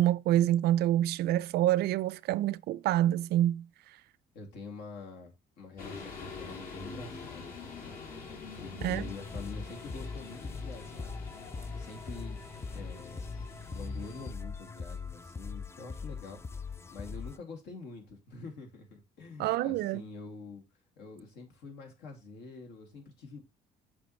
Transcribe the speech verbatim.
uma coisa enquanto eu estiver fora e eu vou ficar muito culpada, assim. Eu tenho uma, uma relação com minha mãe bem engraçada, porque a É, minha família sempre gostou muito de viajar, sempre é, vangloriou muito as viagens assim, isso eu acho legal, mas eu nunca gostei muito. olha, Assim, eu, eu, eu sempre fui mais caseiro, eu sempre tive